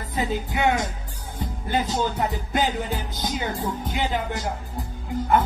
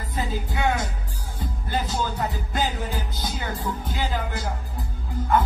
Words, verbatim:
I said the girl left out of the bed with them share together, brother.